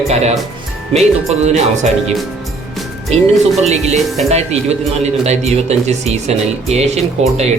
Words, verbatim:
കരാർ മെയ് മുപ്പതിന് അവസാനിക്കും. ഇന്ത്യൻ സൂപ്പർ ലീഗിലെ രണ്ടായിരത്തി ഇരുപത്തിനാല് രണ്ടായിരത്തി ഇരുപത്തഞ്ച് സീസണിൽ ഏഷ്യൻ കോട്ടയുടെ